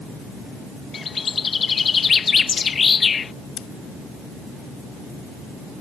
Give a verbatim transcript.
(no speech)